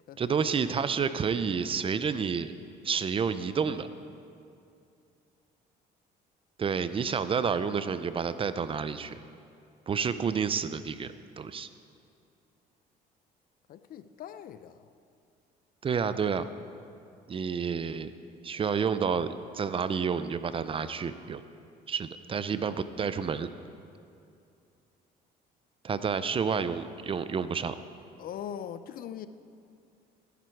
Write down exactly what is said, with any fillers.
这东西它是可以随着你使用移动的。对，你想在哪儿用的时候，你就把它带到哪里去，不是固定死的那个东西。还可以带的。对呀，对呀，你需要用到在哪里用，你就把它拿去用。是的，但是一般不带出门。它在室外用用用不上。